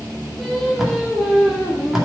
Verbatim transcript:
(no speech)